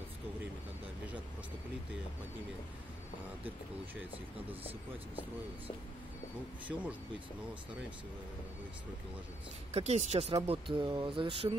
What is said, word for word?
В то время, когда лежат просто плиты, под ними а, дырки получается, их надо засыпать, выстроиваться. Ну, все может быть, но стараемся в, в эти сроки уложиться. Какие сейчас работы завершены?